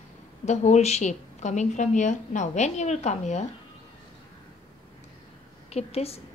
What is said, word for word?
the whole shape coming from here. Now when you will come here, keep this